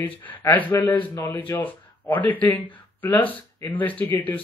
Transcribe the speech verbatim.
as well as knowledge of auditing plus investigative